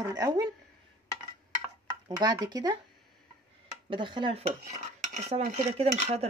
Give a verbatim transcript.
الاول وبعد كده بدخلها الفرن. بس طبعا كده كده مش هقدر